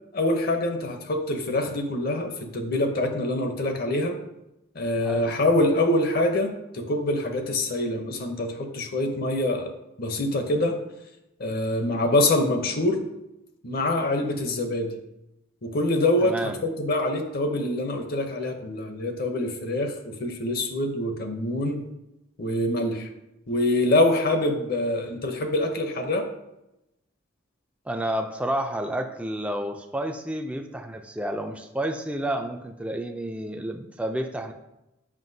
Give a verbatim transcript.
اول حاجه انت هتحط الفراخ دي كلها في التتبيله بتاعتنا اللي انا قلت لك عليها. آه، حاول اول حاجه تكب الحاجات السائله، مثلا انت هتحط شويه ميه بسيطه كده، آه، مع بصل مبشور، مع علبه الزبادي. وكل دوت تمام. هتحط بقى عليه التوابل اللي انا قلت لك عليها كلها، اللي هي توابل الفراخ وفلفل اسود وكمون وملح. ولو حابب، آه، انت بتحب الاكل الحراق؟ انا بصراحة الاكل لو سبايسي بيفتح نفسي، يعني لو مش سبايسي لا، ممكن تلاقيني فبيفتح